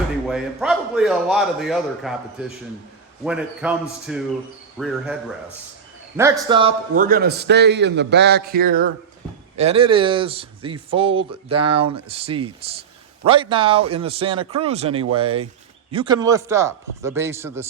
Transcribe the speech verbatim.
Anyway, and probably a lot of the other competition when it comes to rear headrests. Next up, we're going to stay in the back here, and it is the fold-down seats. Right now, in the Santa Cruz anyway, you can lift up the base of the